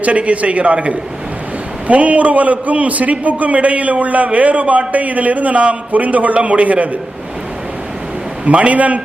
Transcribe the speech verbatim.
எச்சரிக்கை செய்கிறார்கள். புன்முறுவலுக்கும் சிரிப்புக்கும் இடையில் உள்ள வேறுபாட்டை இதிலிருந்து நாம் புரிந்து கொள்ள முடிகிறது. மனிதன்